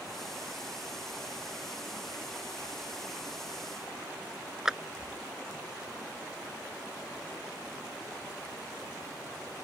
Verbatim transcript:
(no speech)